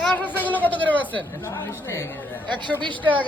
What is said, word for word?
সেগুলো কত করে বেচছেন? একশো বিশ টাকা।